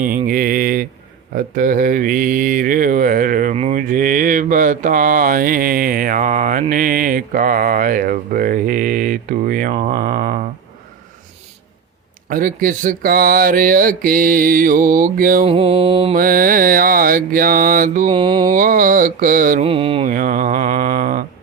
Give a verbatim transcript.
अतः वीरवर मुझे बताएं आने का अब हेतु यहाँ। अरे किस कार्य के योग्य हूँ मैं आज्ञा दूँ वह करूँ यहाँ।